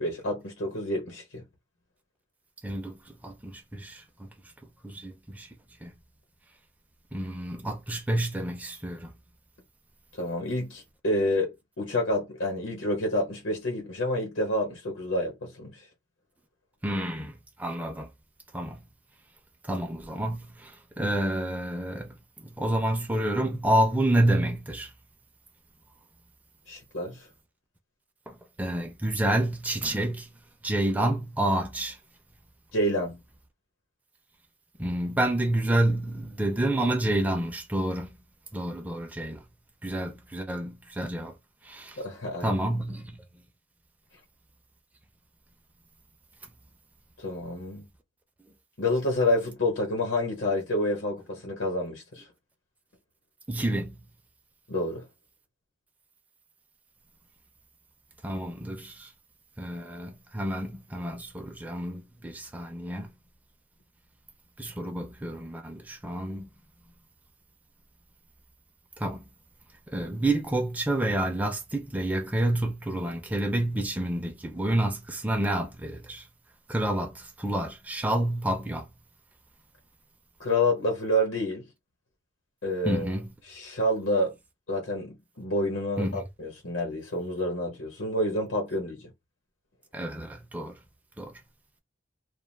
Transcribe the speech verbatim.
beş, altmış dokuz, yetmiş iki. elli dokuz, altmış beş, altmış dokuz, yetmiş iki. Hmm, altmış beş demek istiyorum. Tamam. İlk e, uçak at, yani ilk roket altmış beşte gitmiş ama ilk defa altmış dokuzda ayak basılmış. Hmm, anladım. Tamam. Tamam o zaman. Ee, o zaman soruyorum. Ahu ne demektir? Şıklar. Ee, güzel, çiçek, ceylan, ağaç. Ceylan. Hmm, ben de güzel dedim ama ceylanmış. Doğru. Doğru doğru ceylan. Güzel güzel güzel cevap. Tamam. Tamam. Galatasaray futbol takımı hangi tarihte UEFA Kupası'nı kazanmıştır? iki bin. Doğru. Tamamdır. Ee, hemen hemen soracağım. Bir saniye. Bir soru bakıyorum ben de şu an. Tamam. Ee, bir kopça veya lastikle yakaya tutturulan kelebek biçimindeki boyun askısına ne ad verilir? Kravat, fular, şal, papyon. Kravatla fular değil. Ee, Hı hı. Şal da zaten boynuna Hı. atmıyorsun neredeyse. Omuzlarına atıyorsun. O yüzden papyon diyeceğim. Evet evet doğru. Doğru.